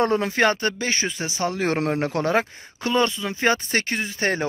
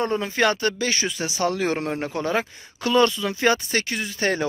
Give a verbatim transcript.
Klor'un fiyatı beş yüzse sallıyorum örnek olarak. Klorsuzun fiyatı sekiz yüz TL